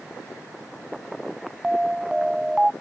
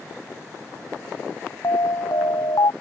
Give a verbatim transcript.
(no speech)